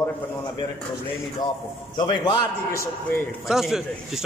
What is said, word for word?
per non avere problemi dopo. Dove guardi che sono qui?